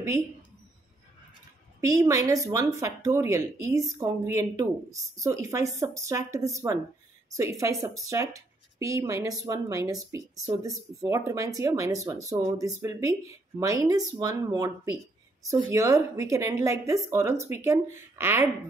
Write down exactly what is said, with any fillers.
be p minus one factorial is congruent to. So if I subtract this one, so if I subtract p minus one minus p, so this what remains here? Minus one. So this will be minus one mod p. So here we can end like this, or else we can add